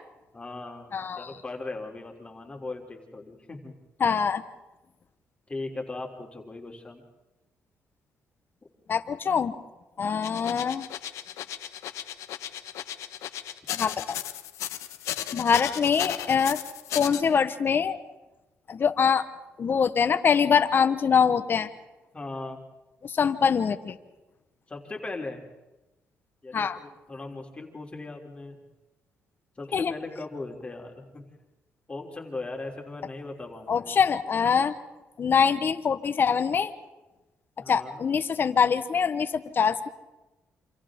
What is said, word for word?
हाँ चलो हाँ। पढ़ रहे हो अभी, मतलब है ना पॉलिटिक्स थोड़ी। हाँ। ठीक है, तो आप पूछो कोई क्वेश्चन। मैं पूछूं? अ, हाँ बताओ। भारत में अ, कौन से वर्ष में जो आ, वो होते हैं ना, पहली बार आम चुनाव होते हैं, हाँ वो संपन्न हुए थे? सबसे पहले, यार ये तो हाँ। थोड़ा मुश्किल पूछ लिया आपने। सबसे पहले कब हुए थे यार? ऑप्शन दो यार, ऐसे तो मैं नहीं बता पाऊंगा यार। ऑप्शन, नाइनटीन फोर्टी सेवन में, अच्छा हाँ उन्नीस सौ सैंतालीस में, उन्नीस सौ पचास में,